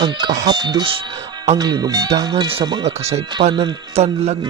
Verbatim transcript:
ang kahapdos, ang linugdangan sa mga kasaypanan tanlag